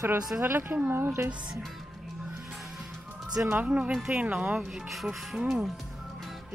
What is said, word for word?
Grosso, olha que amor esse. dezenove e noventa e nove, que fofinho.